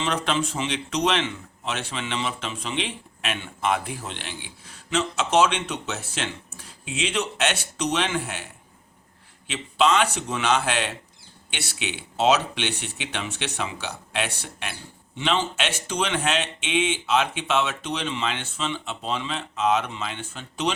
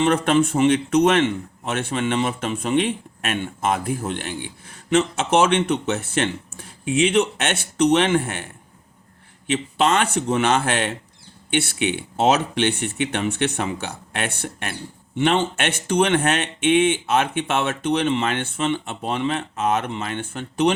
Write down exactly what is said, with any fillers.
Number of terms होंगी to N और इसमें नंबर ऑफ टर्म्स होंगी एन, आधी हो जाएंगी। नाउ अकॉर्डिंग टू क्वेश्चन ये जो एस टू एन है ये पाँच गुना है इसके ऑड प्लेसेस की टर्म्स के सम का S N. Now S to N है ए आर की power to N minus one upon में are minus one, to N